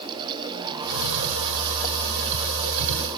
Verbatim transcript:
(no speech)